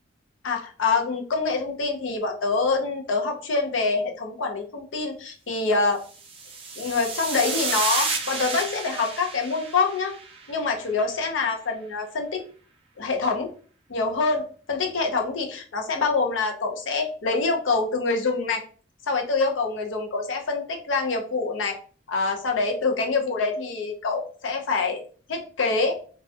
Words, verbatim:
À, ờ, công nghệ thông tin thì bọn tớ tớ học chuyên về hệ thống quản lý thông tin thì ờ, Ờ, trong đấy thì nó bọn tớ vẫn sẽ phải học các cái môn gốc nhá, nhưng mà chủ yếu sẽ là phần ờ, phân tích hệ thống nhiều hơn. Phân tích hệ thống thì nó sẽ bao gồm là cậu sẽ lấy yêu cầu từ người dùng này, sau đấy từ yêu cầu người dùng cậu sẽ phân tích ra nghiệp vụ này. Ờ, sau đấy từ cái nghiệp vụ đấy thì cậu sẽ phải thiết kế